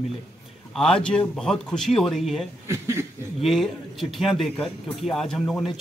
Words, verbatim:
मिले। आज बहुत खुशी हो रही है ये चिट्ठियां देकर, क्योंकि आज हम लोगों ने